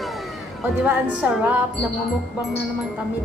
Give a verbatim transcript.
O diba, ang sarap. Nagmumukbang na naman kami.